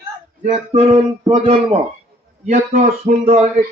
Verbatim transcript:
যে তরুণ প্রজন্ম এত সুন্দর